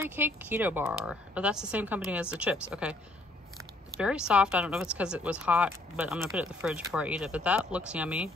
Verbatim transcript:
Cake Keto Bar. Oh, that's the same company as the chips. Okay. Very soft. I don't know if it's because it was hot, but I'm going to put it in the fridge before I eat it. But that looks yummy.